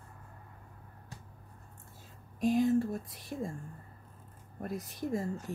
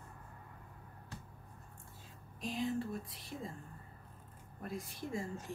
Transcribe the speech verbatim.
And what's hidden? What is hidden